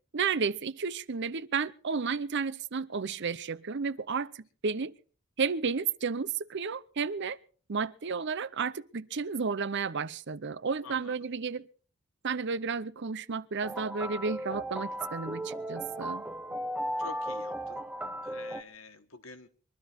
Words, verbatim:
Neredeyse iki üç günde bir ben online internet üstünden alışveriş yapıyorum ve bu artık beni hem beni canımı sıkıyor hem de maddi olarak artık bütçemi zorlamaya başladı. O yüzden Anladım. böyle bir gelip seninle böyle biraz bir konuşmak, biraz daha böyle bir rahatlamak istedim açıkçası. Çok iyi yaptın. Eee, bugün